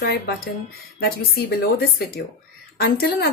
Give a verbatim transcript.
subscribe button that you see below this video. Until another